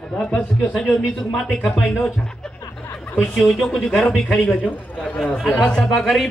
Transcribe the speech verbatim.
बस के सजो मीतु माते खपाइंदो छा खुशियों जो कुछ घर भी खड़ी वजो असा सब गरीब